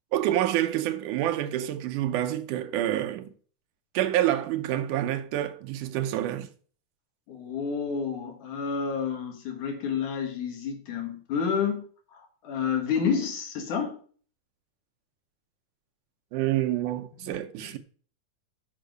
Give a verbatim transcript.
Ok, moi j'ai une question, moi j'ai une question toujours basique. Euh, quelle est la plus grande planète du système solaire? Oh, euh, c'est vrai que là, j'hésite un peu. Euh, Vénus, c'est ça? Hmm, non, c'est